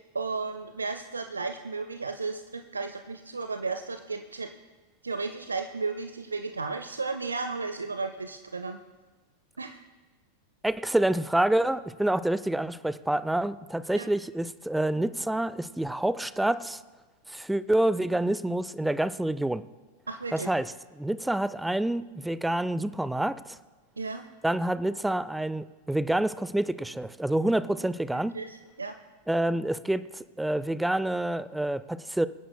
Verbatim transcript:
Und wäre es dort leicht möglich, also es trifft gar nicht zu, aber wäre es dort theoretisch leicht möglich, sich vegetarisch zu ernähren oder ist überall Fisch drinnen? Exzellente Frage. Ich bin auch der richtige Ansprechpartner. Tatsächlich ist äh, Nizza ist die Hauptstadt für Veganismus in der ganzen Region. Ach, das heißt, Nizza hat einen veganen Supermarkt, ja. Dann hat Nizza ein veganes Kosmetikgeschäft, also hundert Prozent vegan. Ja. Ähm, es gibt äh, vegane äh, Patisserie.